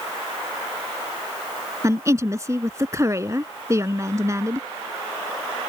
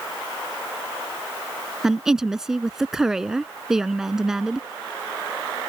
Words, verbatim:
An intimacy with the courier? The young man demanded.